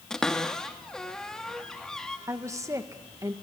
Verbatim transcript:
I was sick and